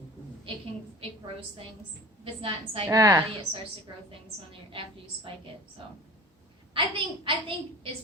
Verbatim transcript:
it can it grows things. If it's not inside ah. your body, it starts to grow things when you're after you spike it. So, I think I think it's